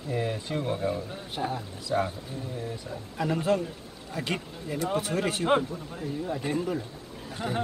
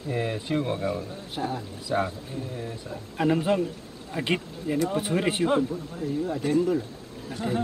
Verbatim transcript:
Eh, siu kau kau. Saat. Saat. Eh, saat. Anam song agit, yani pesuri siu pun. Ada endul.